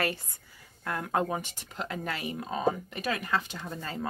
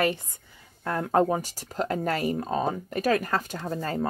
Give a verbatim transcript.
case um, I wanted to put a name on. They don't have to have a name